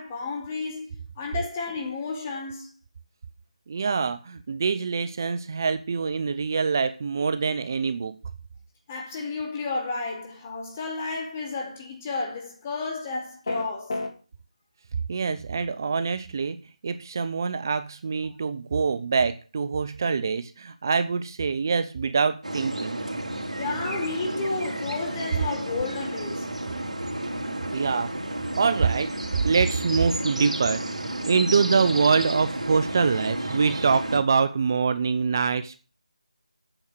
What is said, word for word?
boundaries, understand emotions. Yeah, these lessons help you in real life more than any book. Absolutely, you're right. Hostel life is a teacher discussed as chaos. Yes, and honestly, if someone asks me to go back to hostel days, I would say yes without thinking. Yeah, me too. Those days are golden days. Yeah, alright, let's move deeper into the world of hostel life. We talked about morning, nights,